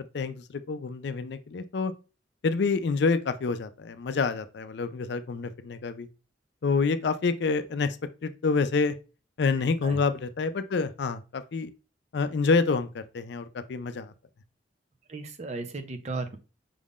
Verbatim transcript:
करते हैं एक-दूसरे को घूमने-फिरने के लिए, तो फिर भी एन्जॉय काफ़ी हो जाता है, मज़ा आ जाता है मतलब उनके साथ घूमने-फिरने का भी। तो ये काफ़ी एक अनएक्सपेक्टेड तो वैसे अ, नहीं कहूँगा अब रहता है बट हाँ, काफ़ी अ, एन्जॉय तो हम करते हैं और काफ़ी मज़ा आता है। इस ऐसे डिटॉर